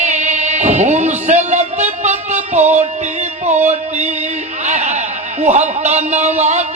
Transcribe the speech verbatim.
खून से लथपथ पोटी पोटी उहत्ता नवा